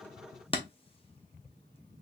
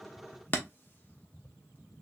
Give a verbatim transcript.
(no speech)